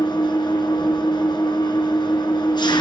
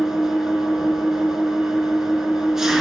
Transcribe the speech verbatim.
(no speech)